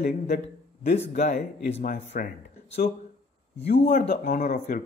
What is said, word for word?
that this guy is my friend. So you are the owner of your